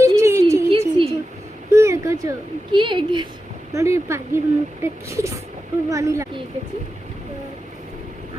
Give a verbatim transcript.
কি এঁকেছো? কি এঁকেছো? মানে পাখির মুখটা কি বানি লাগিয়ে এঁকেছি।